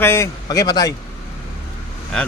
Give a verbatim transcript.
Okay, okay, patay. Ayan.